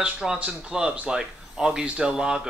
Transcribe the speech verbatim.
Restaurants and clubs like Augie's Del Lago